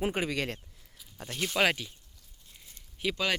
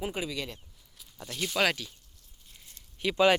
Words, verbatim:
कोणकडे बी गेल्यात. आता ही पळाटी ही पळाटी